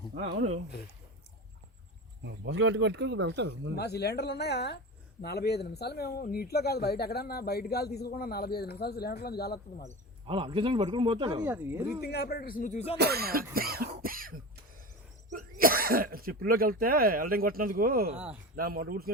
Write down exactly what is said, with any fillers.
అవును మా సిలిండర్లు ఉన్నాయా నలభై ఐదు నిమిషాలు మేము నీటిలో కాదు బయట ఎక్కడన్నా బయట గాలి తీసుకోకుండా నలభై ఐదు నిమిషాలు సిలిండర్లో గాలి వస్తుంది మాది పట్టుకుని పోతాడు బ్రీతింగ్ ఆపరేటర్స్ నువ్వు చూసావు షిప్లోకి వెళ్తే వెల్డింగ్ కొట్టినందుకు దాని మొట్ట